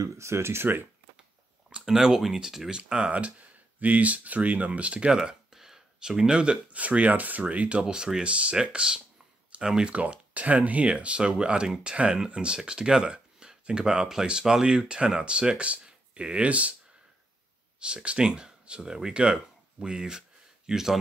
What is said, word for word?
thirty-three. And now what we need to do is add these three numbers together. So we know that three add three, double three is six, and we've got ten here. So we're adding ten and six together. Think about our place value. ten add six is sixteen. So there we go. We've used our